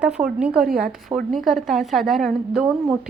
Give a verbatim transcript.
आता फोडणी करूयात. फोडणी करता साधारण दोन मोठे